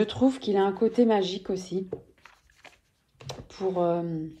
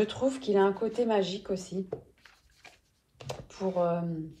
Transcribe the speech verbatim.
Je trouve qu'il a un côté magique aussi pour, euh,